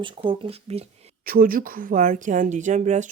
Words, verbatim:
korkmuş bir çocuk varken diyeceğim. Biraz